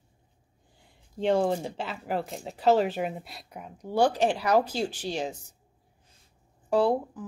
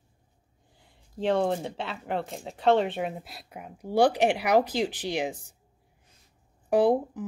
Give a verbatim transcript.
Yellow in the back. Okay, the colors are in the background. Look at how cute she is. Oh